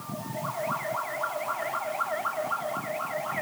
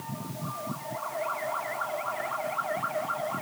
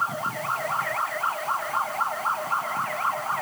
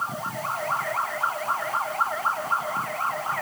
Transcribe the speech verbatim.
(no speech)